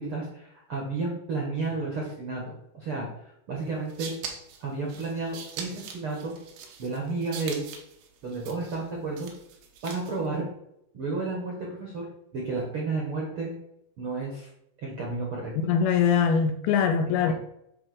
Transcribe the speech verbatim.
Quizás habían planeado ese asesinato. O sea, básicamente habían planeado ese asesinato de la amiga de él, donde todos estaban de acuerdo, para probar, luego de la muerte del profesor, de que la pena de muerte no es el camino correcto. No es lo ideal, claro, claro.